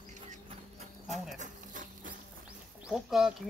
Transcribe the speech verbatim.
Ahora, Coca,